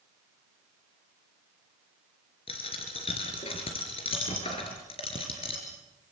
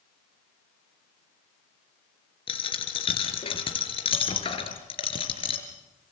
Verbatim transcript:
(no speech)